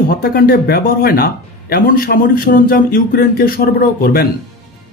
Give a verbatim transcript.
হত্যাকাণ্ডে ব্যবহার হয় না এমন সামরিক সরঞ্জাম ইউক্রেনকে সরবরাহ করবেন।